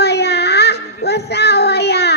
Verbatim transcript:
Wasawaya.